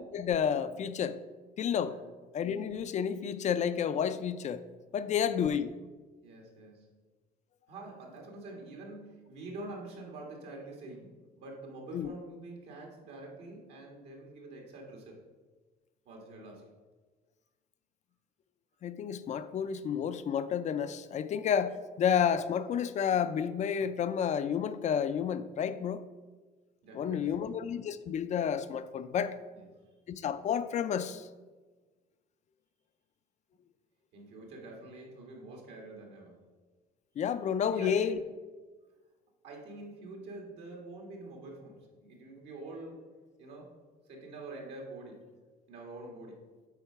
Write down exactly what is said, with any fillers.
The feature till now I didn't use any feature like a voice feature, but they are doing. Yes, yes. Huh, uh, that's what I'm saying. Even we don't understand what the child is saying, but the mobile Mm. phone will be catch directly, and they will give you the exact result what the child asking. I think smartphone is more smarter than us. I think uh, the smartphone is uh, built by from a human uh, human, right, bro? One Definitely. human only just build the smartphone, but Yes. it's apart from us. In future, definitely it will be more scarier than ever. Yeah, bro. Now See, I A I. think I think in future there won't be the mobile phones. It will be all, you know, set in our entire body, in our own body.